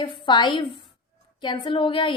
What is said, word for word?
five cancel हो गया,